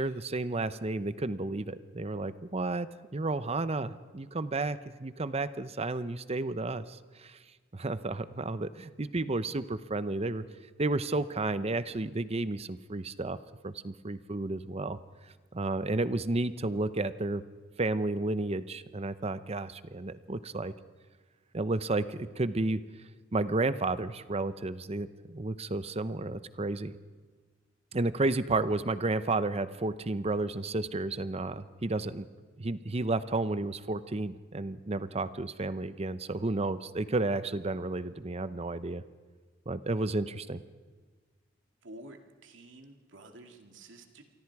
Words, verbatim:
the same last name. They couldn't believe it. They were like, "What? You're Ohana. You come back. You come back to this island. You stay with us." I thought, wow, that these people are super friendly. They were they were so kind. They actually they gave me some free stuff from some free food as well, uh, and it was neat to look at their family lineage. And I thought, gosh, man, that looks like it looks like it could be my grandfather's relatives. They look so similar. That's crazy. And the crazy part was my grandfather had fourteen brothers and sisters, and uh, he doesn't. He he left home when he was fourteen and never talked to his family again. So who knows? They could have actually been related to me. I have no idea, but it was interesting. fourteen brothers and sisters?